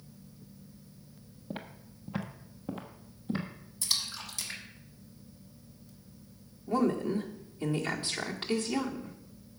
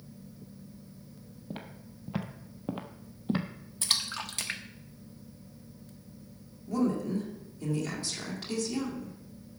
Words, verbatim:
Woman, in the abstract, is young.